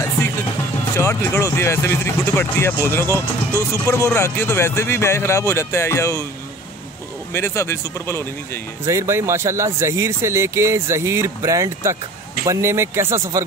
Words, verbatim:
Short record होती है, वैसे भी इतनी गुड पड़ती है बोलने को, तो सुपर बॉल रख के तो वैसे भी मैच खराब हो जाता है, या मेरे हिसाब से सुपर बॉल होनी नहीं चाहिए। ज़हीर भाई माशाल्लाह, ज़हीर से लेके ज़हीर ब्रांड तक बनने में कैसा सफ़र